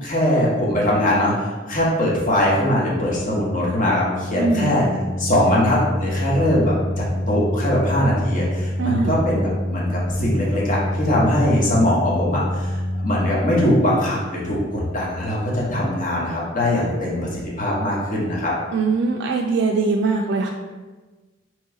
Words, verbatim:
แค่ผมไปทำงานเนาะแค่เปิดไฟล์ขึ้นมาหรือเปิดสมุดโน้ตขึ้นมาครับเขียนแค่สองบรรทัดหรือแค่เริ่มแบบจากโต๊ะแค่แบบห้านาทีอะมันก็เป็นแบบเหมือนกับสิ่งเล็กๆอะที่ทำให้สมองของผมอะเหมือนกับไม่ถูกบังคับหรือถูกกดดันแล้วเราก็จะทำงานนะครับได้อย่างเต็มประสิทธิภาพมากขึ้นนะครับ อืมไอเดียดีมากเลยค่ะ